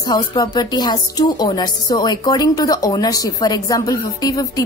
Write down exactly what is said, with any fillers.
house property has two owners. So according to the ownership, for example fifty fifty